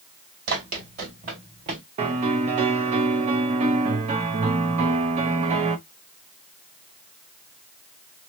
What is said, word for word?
(no speech)